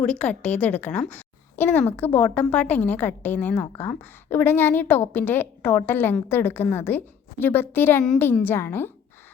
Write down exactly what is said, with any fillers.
കൂടി കട്ട് ചെയ്തെടുക്കണം. ഇനി നമുക്ക് ബോട്ടം പാർട്ട് എങ്ങനെ കട്ട് ചെയ്യുന്നതെന്ന് നോക്കാം. ഇവിടെ ഞാൻ ഈ ടോപ്പിൻ്റെ ടോട്ടൽ ലെങ്ത്ത് എടുക്കുന്നത് ഇരുപത്തി രണ്ട് ഇഞ്ചാണ്.